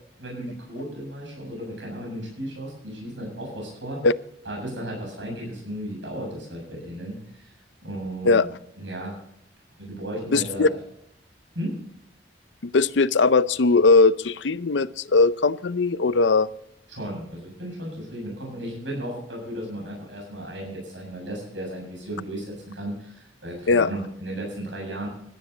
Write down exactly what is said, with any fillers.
wenn du die Quote mal schaust, oder keine Ahnung, wenn du ein Spiel schaust, die schießen halt oft aufs Tor, ja. aber bis dann halt was reingeht, ist irgendwie, dauert das halt bei denen. Und ja, ja du bräuchtest bist, halt, du, hm? bist du jetzt aber zu, äh, zufrieden mit äh, Kompany, oder? Schon, also ich bin schon zufrieden mit Kompany. Ich bin auch dafür, dass man einfach erstmal einen jetzt, sagen wir, lässt, der seine Vision durchsetzen kann. Weil ja. in den letzten drei Jahren